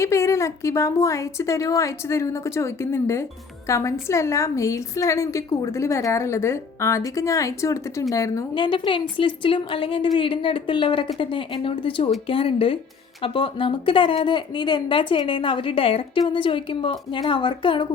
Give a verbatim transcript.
ഈ പേര് ലക്കി ബാബു അയച്ചു തരുമോ അയച്ചു തരുമോ എന്നൊക്കെ ചോദിക്കുന്നുണ്ട്. കമൻസിലല്ല മെയിൽസിലാണ് എനിക്ക് കൂടുതൽ വരാറുള്ളത്. ആദ്യമൊക്കെ ഞാൻ അയച്ചു കൊടുത്തിട്ടുണ്ടായിരുന്നു. ഞാൻ എൻ്റെ ഫ്രണ്ട്സ് ലിസ്റ്റിലും അല്ലെങ്കിൽ എൻ്റെ വീടിൻ്റെ അടുത്തുള്ളവരൊക്കെ തന്നെ എന്നോട് ഇത് ചോദിക്കാറുണ്ട്. അപ്പോൾ നമുക്ക് തരാതെ നീ ഇതെന്താ ചെയ്യണേന്ന് അവർ ഡയറക്റ്റ് വന്ന് ചോദിക്കുമ്പോൾ ഞാൻ അവർക്കാണ്